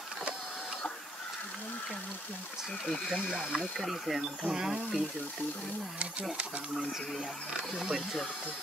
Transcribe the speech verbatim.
एकदम लांब कड़ी से हम तो पी जो तो लांब जो हम जी या ऊपर चढ़ते